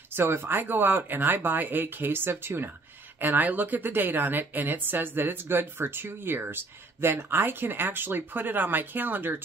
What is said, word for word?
So if I go out and I buy a case of tuna and I look at the date on it and it says that it's good for two years, then I can actually put it on my calendar